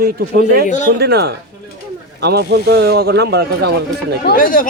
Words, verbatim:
একটু ফোন দে, ফোন দি না। আমার ফোন তো নাম্বার আছে আমার কাছে নাই।